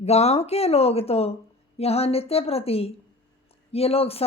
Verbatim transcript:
गांव के लोग तो यहाँ नित्य प्रति ये लोग सब